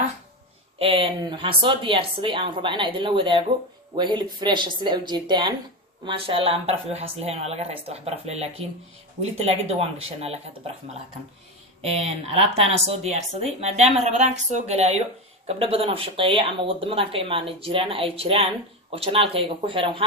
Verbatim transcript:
ان waxaan soo diyaarsaday aan rabaa inaan idin la wadaago waa hilib fresh sida u jeedaan ma sha Allah aan baraf waxaas lahayn waa laga reesto wax baraf leh laakiin wili talaagada waan gashanaa laakiin baraf ma laha kan een alaabtaana soo diyaarsaday maadaama rabadaanka soo galaayo gabdho badan oo shaqeeya ama wadamadan ka imaanay jiraan ay jiraan oo channelkayga ku xiran